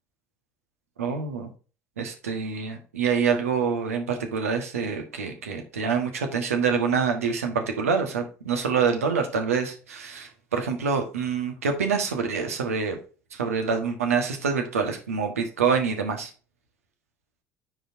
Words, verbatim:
Oh, este, ¿y hay algo en particular este, que, que te llame mucho la atención de alguna divisa en particular? O sea, no solo del dólar, tal vez. Por ejemplo, mm, ¿qué opinas sobre, sobre, sobre las monedas estas virtuales como Bitcoin y demás?